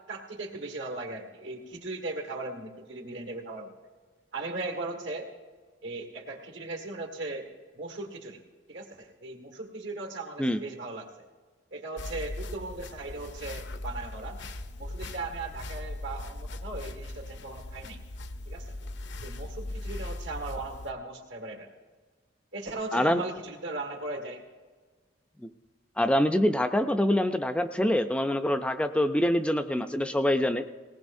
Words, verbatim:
কাচ্চিটা একটু বেশি ভালো লাগে আর কি, এই খিচুড়ি টাইপের খাবারের মধ্যে, খিচুড়ি বিরিয়ানি টাইপের খাবারের মধ্যে। আমি ভাই একবার হচ্ছে এই একটা খিচুড়ি খাইছিলাম, এটা হচ্ছে মসুর খিচুড়ি, ঠিক আছে? এই মসুর খিচুড়িটা হচ্ছে আমার বেশ ভালো লাগছে। এটা হচ্ছে উত্তরবঙ্গের সাইডে হচ্ছে বানায় ওরা। মসুরিটা আমি আর ঢাকায় বা অন্য কোথাও এই জিনিসটা হচ্ছে কখনো খাইনি, ঠিক আছে? মসুর খিচুড়িটা হচ্ছে আমার one of the most favourite. এছাড়া হচ্ছে নরমাল খিচুড়িটা রান্না করা যায়। আর আমি যদি ঢাকার কথা বলি, আমি তো ঢাকার ছেলে। তোমার মনে করো ঢাকা তো বিরিয়ানির জন্য ফেমাস, এটা সবাই জানে।